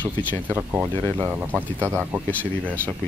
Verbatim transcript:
sufficiente raccogliere la, la quantità d'acqua che si riversa qui